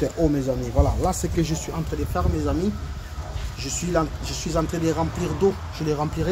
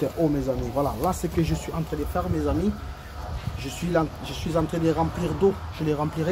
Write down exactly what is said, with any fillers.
Oh mes amis, voilà, là c'est que je suis en train de faire mes amis. Je suis, là, je suis en train de remplir d'eau. Je les remplirai.